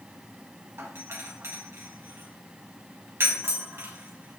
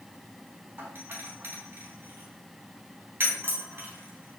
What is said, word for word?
(no speech)